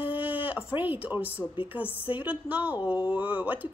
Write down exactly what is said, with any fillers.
uh, afraid also, because you don't know what you